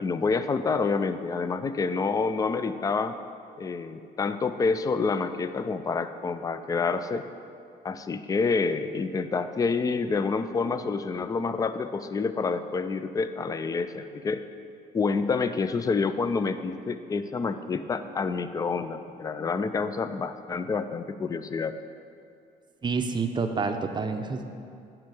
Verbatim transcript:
no podía faltar, obviamente, además de que no, no ameritaba eh, tanto peso la maqueta como para, como para quedarse. Así que intentaste ahí de alguna forma solucionar lo más rápido posible para después irte a la iglesia. Así que cuéntame qué sucedió cuando metiste esa maqueta al microondas, porque la verdad me causa bastante, bastante curiosidad. Sí, sí, total, total. Eso es